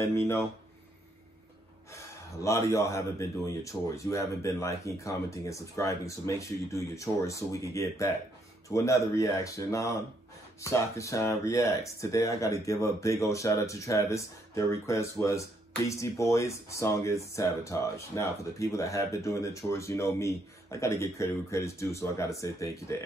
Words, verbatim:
Let me know. A lot of y'all haven't been doing your chores. You haven't been liking, commenting, and subscribing. So make sure you do your chores so we can get back to another reaction on Shaka Shine Reacts. Today I got to give a big old shout out to Travis. Their request was Beastie Boys, song is Sabotage. Now, for the people that have been doing their chores, you know me, I got to give credit where credit's due, so I got to say thank you to